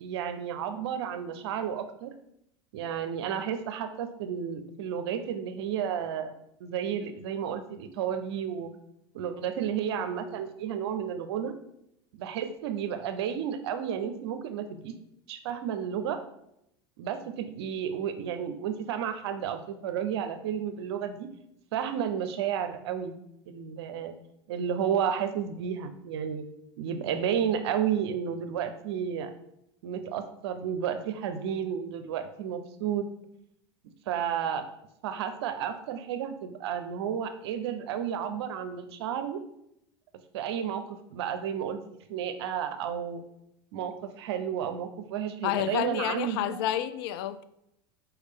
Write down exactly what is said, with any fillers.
يعني يعبر عن مشاعره اكتر. يعني انا بحس حتى في ال- في اللغات اللي هي زي زي ما قلت الايطالي و- واللغات اللي هي عامه فيها نوع من الغنى، بحس بيبقى باين قوي. يعني انت ممكن ما تبقيش فاهمه اللغه، بس تبقي و- يعني وانت سامعه حد او تتفرجي على فيلم باللغه دي فاهمه المشاعر قوي، ال- اللي هو حاسس بيها. يعني يبقى باين قوي انه دلوقتي متأثر، دلوقتي حزين، دلوقتي مبسوط. ف فحاسه اكتر حاجه هتبقى ان هو قادر قوي يعبر عن مشاعره في اي موقف بقى، زي ما قلتي خناقه او موقف حلو او موقف وحش، هيبقى دايما هيغني يعني عنده. حزيني او